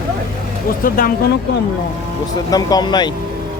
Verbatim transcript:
গোস্তের দাম কোনো কম না, গোস্তের দাম কম নাই।